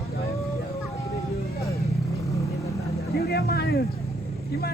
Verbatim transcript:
Chưa em mai